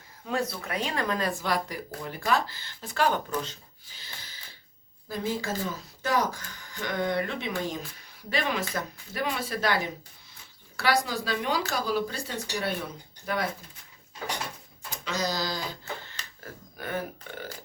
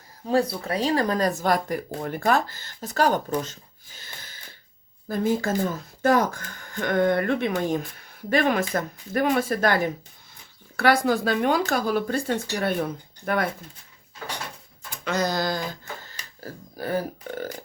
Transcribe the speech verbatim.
Ми з України, мене звати Ольга. Ласкаво прошу на мій канал. Так, е, любі мої, дивимося, дивимося далі. Краснознаменка, Голопристанський район. Давайте. Е, е, е,